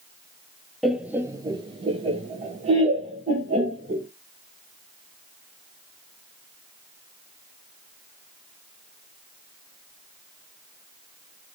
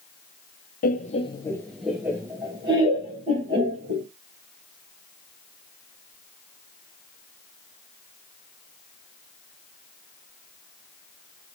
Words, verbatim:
(no speech)